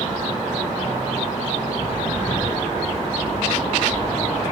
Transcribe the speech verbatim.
(no speech)